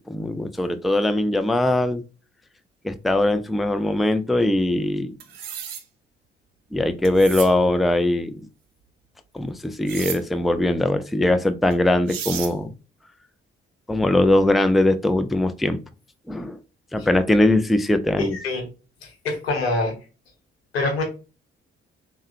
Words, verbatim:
muy bueno. Sobre todo Lamine Yamal, que está ahora en su mejor momento y, y hay que verlo ahora y cómo se sigue desenvolviendo, a ver si llega a ser tan grande como, como los dos grandes de estos últimos tiempos. Apenas tiene diecisiete Sí, años. sí, es como, pero es muy